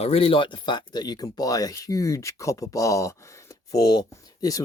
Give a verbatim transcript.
I really like the fact that you can buy a huge copper bar for this.